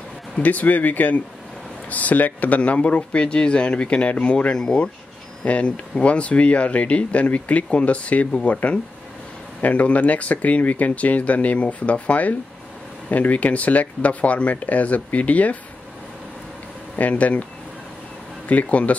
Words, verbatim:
This way we can select the number of pages and we can add more and more. And once we are ready, then we click on the save button, and on the next screen we can change the name of the file, and we can select the format as a P D F and then click on the